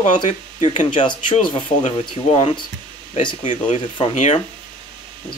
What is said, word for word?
About it, you can just choose the folder that you want, basically delete it from here.